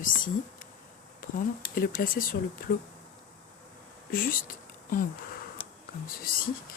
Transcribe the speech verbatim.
Aussi, prendre et le placer sur le plot juste en haut, comme ceci.